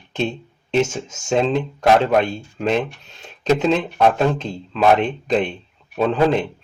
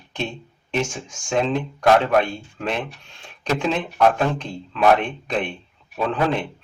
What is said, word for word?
कि इस सैन्य कार्रवाई में कितने आतंकी मारे गए। उन्होंने